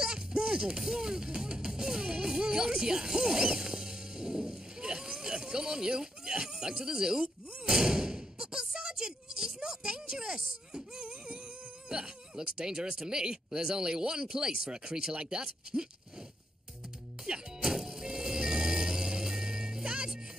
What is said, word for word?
Gotcha! Come on, you. Back to the zoo. But, but Sergeant, it's not dangerous. Ah, looks dangerous to me. There's only one place for a creature like that. Yeah. Dad!